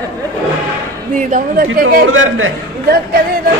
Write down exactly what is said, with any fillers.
നീ നമ്മൾ ഇതൊക്കെ